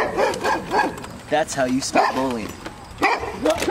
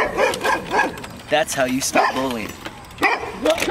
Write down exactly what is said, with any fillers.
That's how you stop bullying.